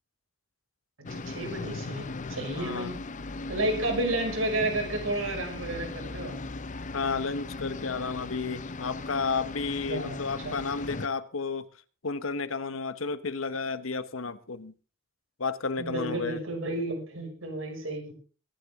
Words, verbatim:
अच्छी छह बजे से सही है हाँ भाई। लाइक अभी लंच वगैरह करके थोड़ा आराम वगैरह कर लो। हाँ लंच करके आराम अभी। आपका अभी मतलब आपका नाम देखा, आपको फोन करने का मन हुआ, चलो फिर लगा दिया फोन आपको, बात करने का मन हो बिल्कुल गया। बिल्कुल भाई, बिल्कुल भाई, सही।